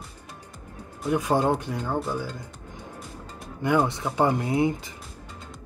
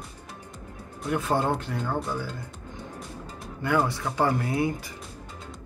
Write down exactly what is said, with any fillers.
Olha o farol que legal, galera. Né, ó, escapamento.